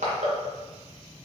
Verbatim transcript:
(no speech)